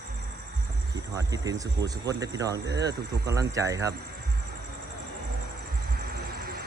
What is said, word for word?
คิดฮอดคิดถึงสุขุสุขคนและพี่น้องเด้อทุกๆกำลังใจครับ